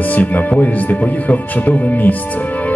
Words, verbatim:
Сів на поїзд і поїхав в чудове місце.